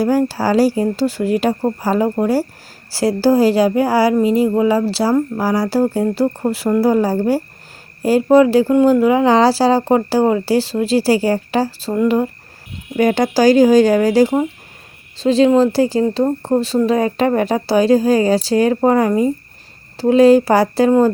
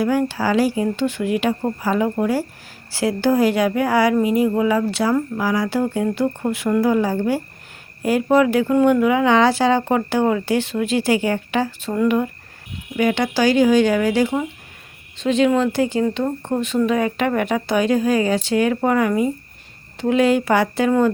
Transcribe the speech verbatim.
দেবেন, তাহলেই কিন্তু সুজিটা খুব ভালো করে সেদ্ধ হয়ে যাবে আর মিনি গোলাপ জাম বানাতেও কিন্তু খুব সুন্দর লাগবে। এরপর দেখুন বন্ধুরা, নাড়াচাড়া করতে করতে সুজি থেকে একটা সুন্দর ব্যাটার তৈরি হয়ে যাবে। দেখুন সুজির মধ্যে কিন্তু খুব সুন্দর একটা ব্যাটার তৈরি হয়ে গেছে। এরপর আমি তুলে এই পাত্রের মধ্যে